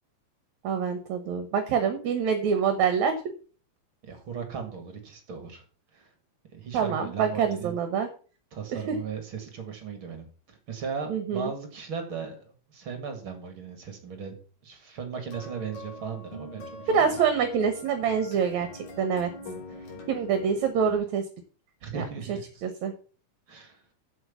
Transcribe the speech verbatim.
Aventador. Bakarım. Bilmediğim modeller. Ya Huracan da olur, ikisi de olur. E, Hiç araba değil, Tamam. Bakarız Lamborghini'nin ona da. tasarımı ve sesi çok hoşuma gidiyor benim. Hı Mesela hı. bazı kişiler de sevmez Lamborghini'nin sesini. Böyle fön makinesine benziyor falan der ama benim çok hoşuma Biraz gidiyor. fön makinesine benziyor gerçekten, evet. Kim dediyse doğru bir tespit yapmış açıkçası.